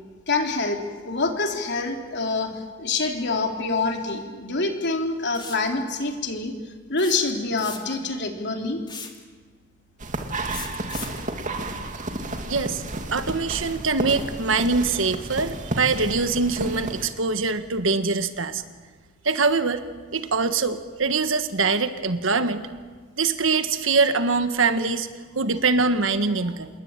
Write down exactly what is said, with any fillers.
can help. Workers' health uh, should be our priority. Do you think uh, climate safety rules should be updated regularly? Yes, automation can make mining safer by reducing human exposure to dangerous tasks. Like, however, it also reduces direct employment. This creates fear among families who depend on mining income.